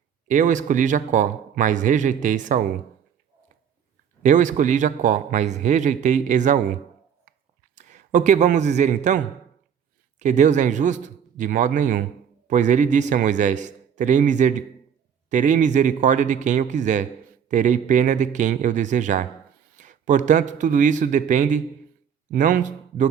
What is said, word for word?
Eu escolhi Jacó, mas rejeitei Esaú. Eu escolhi Jacó, mas rejeitei Esaú. O que vamos dizer então? Que Deus é injusto? De modo nenhum, pois ele disse a Moisés: terei, miseric... terei misericórdia de quem eu quiser, terei pena de quem eu desejar. Portanto, tudo isso depende não do